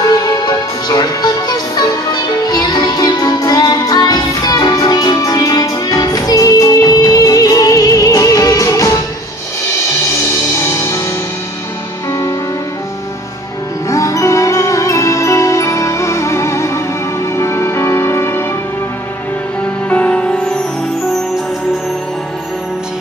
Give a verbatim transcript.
I'm sorry? But there's something in him that I simply didn't see.